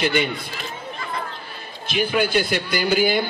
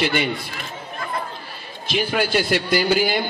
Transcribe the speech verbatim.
ședință. cincisprezece septembrie